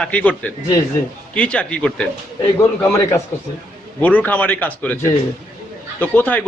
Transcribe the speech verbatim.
চাকরি করতেন? জি জি। কি চাকরি করতেন? এই গরুর খামারে কাজ করছি। গরুর খামারে কাজ করেছেন? জি। তো কোথায়